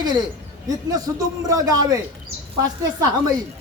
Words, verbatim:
गेले. तिथनं सुदुम्र गाव आहे, पाच ते सहा मैल.